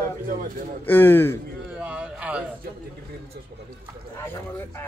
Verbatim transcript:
Eh.